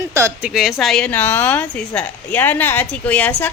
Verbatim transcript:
Tot si Kuya Sayo, no? Si Sa Yana at si Kuya Sak